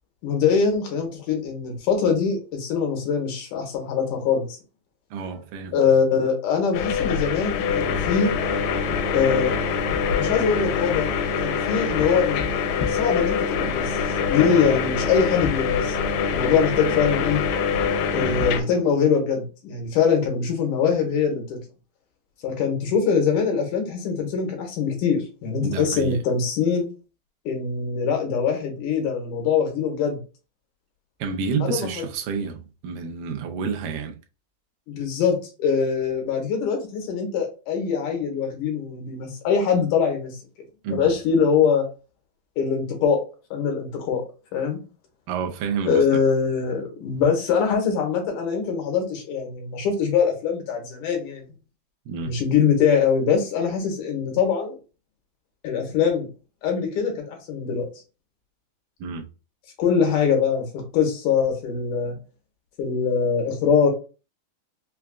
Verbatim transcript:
مبدئيًا خلّينا متفقين إن الفترة دي السينما المصرية مش في أحسن حالاتها خالص. آه، فاهم. آآ أنا باحس إن زمان كان في آآ مش عايز أقول رقابة، كان في اللي هو صعب إن أنت تبقى ممثل، دي يعني مش أي حد بيبقى ممثل، الموضوع محتاج فعلًا إيه، آآ محتاج موهبة بجد، يعني فعلًا كانوا بيشوفوا المواهب هي اللي بتطلع. فكان تشوف زمان الأفلام تحس إن تمثيلهم كان أحسن بكتير، يعني أنت ده تحس إن حقيقي. التمثيل إن لأ ده واحد إيه، ده الموضوع واخدينه بجد. كان أنا بيلبس ما ح الشخصية من أولها يعني. بالضبط، آآ بعد كده دلوقتي تحس إن أنت أي عيّل واخدينه بيمثل، أي حد طالع يمثل كده، ما إمم. بقاش في اللي هو الانتقاء، فن الانتقاء، فاهم؟ آه، فاهم قصدك. آآ بس أنا حاسس عامةً أنا يمكن ما حضرتش يعني ما شُفتش بقى الأفلام بتاعة زمان يعني، إمم. مش الجيل بتاعي أوي، بس أنا حاسس إن طبعًا الأفلام قبل كده كانت أحسن من دلوقتي. إمم. في كل حاجة بقى، في القصة، في ال في الإخراج.